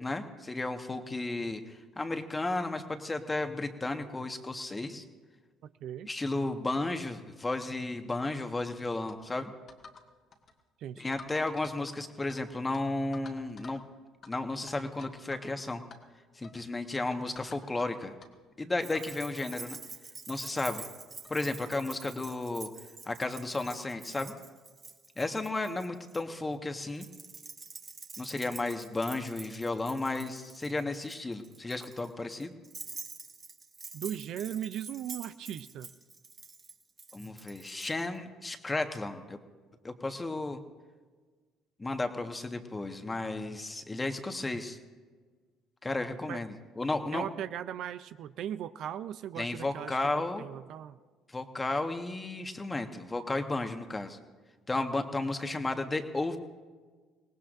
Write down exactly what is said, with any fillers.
né? Seria um folk americano, mas pode ser até britânico ou escocês. Ok. Estilo banjo, voz e banjo, voz e violão, sabe? Sim, Tem sim. até algumas músicas que, por exemplo, não, não, não, não se sabe quando que foi a criação. Simplesmente é uma música folclórica. E daí, daí que vem o gênero, né? Não se sabe. Por exemplo, aquela música do A Casa do Sol Nascente, sabe? Essa não é, não é muito tão folk assim. Não seria mais banjo e violão, mas seria nesse estilo. Você já escutou algo parecido? Do gênero, me diz um, um artista. Vamos ver. Sham Scratlon. Eu, eu posso mandar pra você depois, mas ele é escocês. Cara, eu Mas recomendo. Ou não, é uma não, pegada mais, tipo, tem vocal ou você tem gosta daquelas que não tem vocal, vocal? vocal e instrumento. Vocal e banjo, no caso. Tem uma, ba- tem uma música chamada The Old